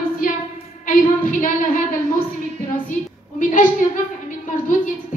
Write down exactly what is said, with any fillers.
أيضا خلال هذا الموسم الدراسي، ومن أجل الرفع من مردودية